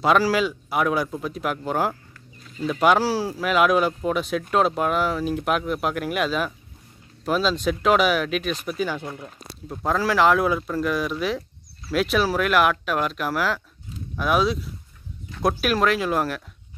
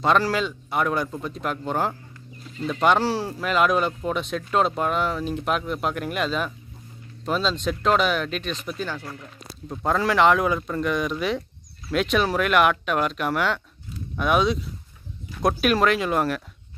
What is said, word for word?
பறன் மேல் ஆடு வளர்ப்பு பற்றி பார்க்க போகிறோம். இந்த பறன் மேல் ஆடு வளர்ப்போட செட்டோட படம் நீங்கள் பார்க்க பார்க்குறீங்களே அதுதான். இப்போ வந்து அந்த செட்டோட டீட்டெயில்ஸ் பற்றி நான் சொல்கிறேன். இப்போ பறன் மேல் ஆடு வளர்ப்புங்கிறது மேய்ச்சல் முறையில் ஆட்டை வளர்க்காமல், அதாவது கொட்டில் முறைன்னு சொல்லுவாங்க.